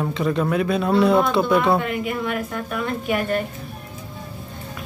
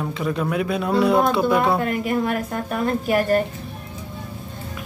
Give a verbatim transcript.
हम करेगा मेरी बहन, हमने आपका पैगाम करेंगे, हमारे साथ अमल किया जाए।